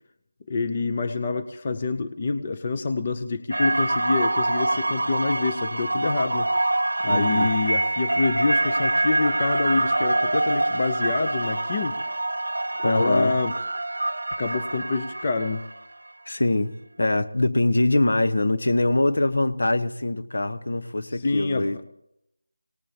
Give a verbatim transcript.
Ele imaginava que fazendo, indo, fazendo essa mudança de equipe ele conseguia, conseguiria ser campeão mais vezes, só que deu tudo errado, né? Aí a F I A proibiu a suspensão ativa e o carro da Williams, que era completamente baseado naquilo, ela uhum. acabou ficando prejudicada, né? Sim, é, dependia demais, né? Não tinha nenhuma outra vantagem assim do carro que não fosse Sim, aquilo. a,